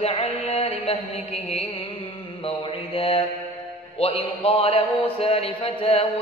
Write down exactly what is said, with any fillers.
جعلنا لمهلكهم موعدا وإذ قال موسى لفتاه